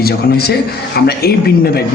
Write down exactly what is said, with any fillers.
যখন হয়েছে আমরা এই ভিন্ন ব্যাগ